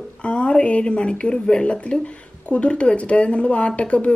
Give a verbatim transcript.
ആറ് ഏഴ് മണിക്കൂർ വെള്ളത്തിൽ കുതിർത്ത് വെച്ചിട്ട്, അതായത് നമ്മൾ വാട്ടക്കപ്പ്